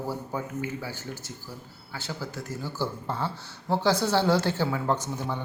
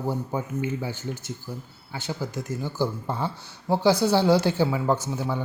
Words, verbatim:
One pot meal bachelor chicken अशा पद्धतीनं करून पहा. मग कसं झालं ते कमेंट बॉक्समध्ये मला